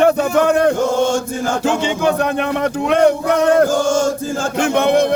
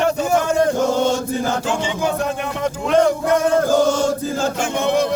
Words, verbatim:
Safari, tukikosa nyama tule ugali,